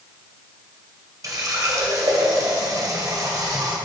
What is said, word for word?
(no speech)